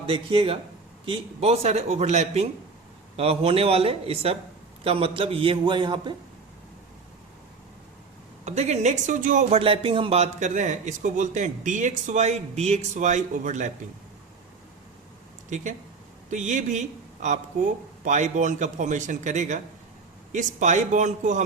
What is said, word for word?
देखिएगा कि बहुत सारे ओवरलैपिंग होने वाले, इस सब का मतलब ये हुआ यहाँ पे। अब देखिए नेक्स्ट जो ओवरलैपिंग हम बात कर रहे हैं इसको बोलते हैं D x Y D x Y overlapping, ठीक है। तो ये भी आपको पाई बॉन्ड का फॉर्मेशन करेगा। इस पाई बॉन्ड को हम